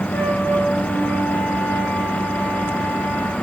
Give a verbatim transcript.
(no speech)